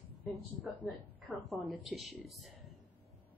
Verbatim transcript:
And she's got no, can't find the tissues.